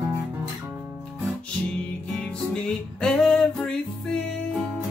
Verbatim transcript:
She gives me everything.